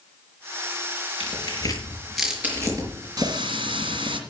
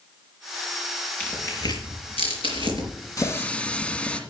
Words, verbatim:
(no speech)